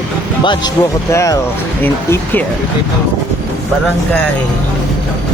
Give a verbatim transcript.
Bajbo Hotel in Ipil, Barangay